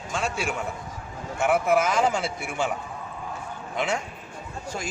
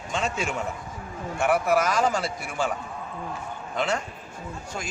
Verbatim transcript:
మన తిరుమల, తరతరాల మన తిరుమల, అవునా? సో